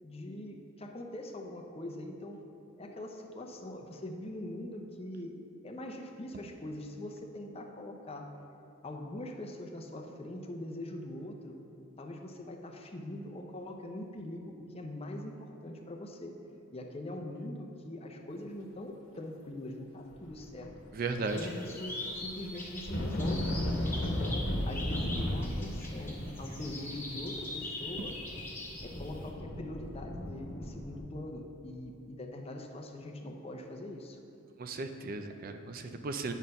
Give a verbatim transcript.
de que aconteça alguma coisa. Então, é aquela situação, você vive num mundo que é mais difícil as coisas. Se você tentar colocar algumas pessoas na sua frente ou o desejo do outro, talvez você vai estar ferindo ou colocando em perigo o que é mais importante para você. E aquele é um mundo que as coisas não estão tranquilas, não está tudo certo. Verdade. Então, as pessoas simplesmente se resolvem. Às vezes, a atenção ao desejo de outra pessoa é colocar o que é prioridade dele em segundo plano. E em determinadas situações a gente não pode fazer isso. Com certeza, cara, com certeza. Pô, você